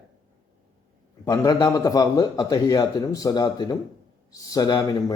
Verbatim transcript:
പന്ത്രണ്ടാമത്തെ ഫർള് അത്തഹിയാത്തിനും സ്വലാത്തിനും സലാമിനും